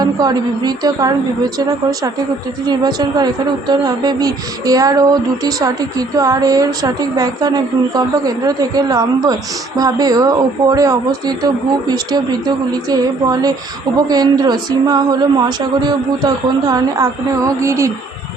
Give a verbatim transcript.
করে বিবৃত কারণ বিবেচনা করে সঠিক উত্তরটি নির্বাচন করে। এখানে উত্তর হবে বি, এয়ার ও দুটি সঠিক, কিন্তু আর এর সঠিক ব্যাখ্যা নেই। ভূমিকম্প কেন্দ্র থেকে লম্বভাবে উপরে অবস্থিত ভূপৃষ্ঠীয় বৃত্তগুলিকে বলে উপকেন্দ্র। সীমা হলো মহাসাগরীয় ভূত্বক। কোন ধরনের আগ্নেয়গিরি